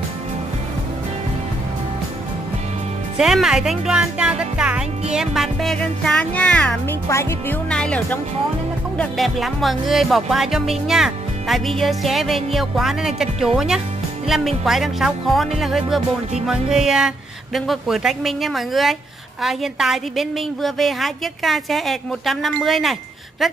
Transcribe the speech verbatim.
Xe máy Thanh Đoàn chào tất cả anh chị em bạn bè gần xa nha. Mình quay cái view này là ở trong kho nên nó không được đẹp lắm, mọi người bỏ qua cho mình nha. Tại vì giờ xe về nhiều quá nên là chật chỗ nhá, nên là mình quay đằng sau kho nên là hơi bừa bộn thì mọi người đừng có quở trách mình nha mọi người. à, Hiện tại thì bên mình vừa về hai chiếc xe ét một trăm năm mươi này, rất